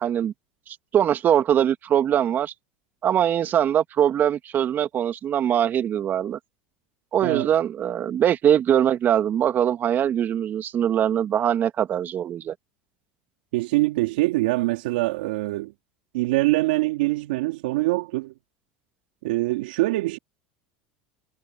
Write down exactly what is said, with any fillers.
Hani sonuçta ortada bir problem var. Ama insan da problem çözme konusunda mahir bir varlık. O Evet. yüzden e, bekleyip görmek lazım. Bakalım hayal gücümüzün sınırlarını daha ne kadar zorlayacak. Kesinlikle şeydir ya, mesela e, ilerlemenin, gelişmenin sonu yoktur. E, şöyle bir şey